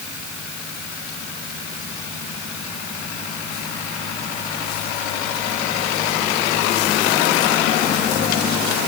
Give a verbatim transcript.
(no speech)